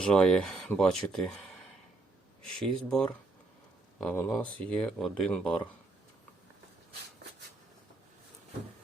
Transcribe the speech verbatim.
Бажає бачити шість бар, а у нас є один бар.